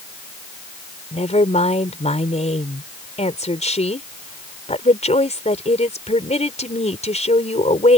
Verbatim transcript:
"Never mind my name," answered she, "but rejoice that it is permitted to me to show you a way